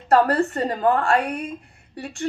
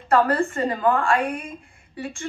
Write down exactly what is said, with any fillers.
Tamil cinema. I literally